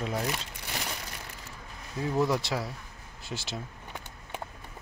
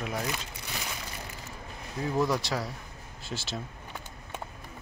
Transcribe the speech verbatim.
Light, ये भी बहुत अच्छा है सिस्टम।